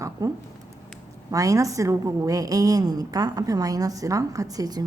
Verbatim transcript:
라고 마이너스 로그 오의 에이엔이니까 앞에 마이너스랑 같이 해주면